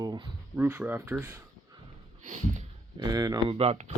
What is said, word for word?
roof rafters, and I'm about to put